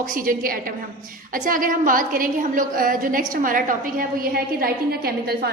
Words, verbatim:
Oxygen के atom हैं। अच्छा, अगर हम बात करें कि हम लोग जो नेक्स्ट हमारा टॉपिक है वो ये है कि राइटिंग द केमिकल